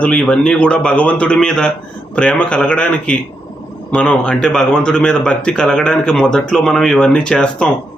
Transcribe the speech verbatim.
అసలు ఇవన్నీ కూడా భగవంతుడి మీద ప్రేమ కలగడానికి మనం, అంటే భగవంతుడి మీద భక్తి కలగడానికి మొదట్లో మనం ఇవన్నీ చేస్తాం.